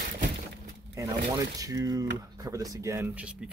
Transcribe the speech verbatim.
And I wanted to cover this again just because